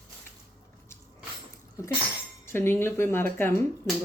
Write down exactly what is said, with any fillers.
okay, so நீங்களும் போய் மறக்காமல்